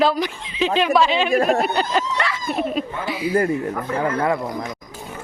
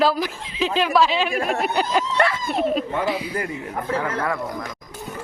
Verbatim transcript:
நம்ம